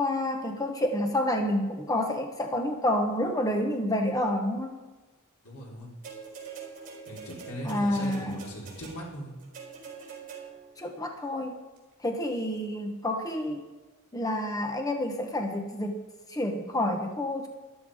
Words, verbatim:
Qua cái câu chuyện là sau này mình cũng có sẽ sẽ có nhu cầu một lúc nào đấy mình về đấy ở, đúng không? Đúng rồi, đúng rồi. Cái chuyện cái đấy thì sẽ phải, À. gọi là, xử lý trước mắt thôi. Trước mắt thôi. Thế thì có khi là anh em mình sẽ phải dịch dịch chuyển khỏi cái khu